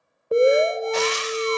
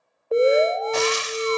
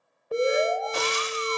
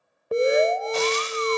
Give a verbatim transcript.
(no speech)